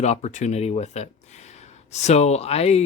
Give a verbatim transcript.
opportunity with it. So I